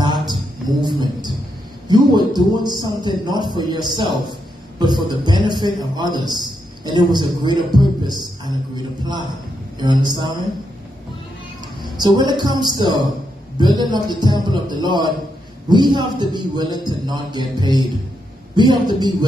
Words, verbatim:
that movement. You were doing something not for yourself, but for the benefit of others. And it was a greater purpose and a greater plan. You understand me? So when it comes to building up the temple of the Lord, we have to be willing to not get paid. We have to be willing